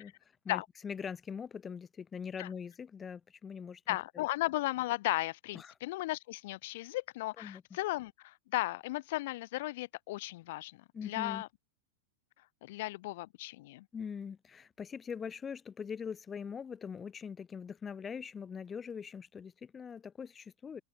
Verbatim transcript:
Да. Мальчик с эмигрантским опытом, действительно, не Да. родной язык, да, почему не может Да, ну, она была молодая, в принципе. Ну, мы нашли с ней общий язык, но в Понятно. целом, да, эмоциональное здоровье- это очень важно Мгм. для для любого обучения. М. Спасибо тебе большое, что поделилась своим опытом, очень таким вдохновляющим, обнадеживающим, что действительно такое существует.